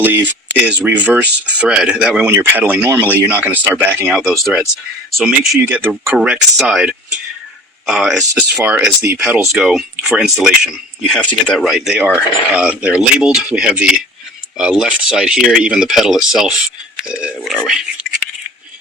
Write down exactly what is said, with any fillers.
believe, is reverse thread. That way when you're pedaling normally, you're not going to start backing out those threads. So make sure you get the correct side uh, as, as far as the pedals go for installation. You have to get that right. They are uh, they're labeled. We have the uh, left side here, even the pedal itself. Uh, where are we?